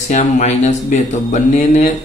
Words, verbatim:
શ્યામ minus બે, તો બંનેને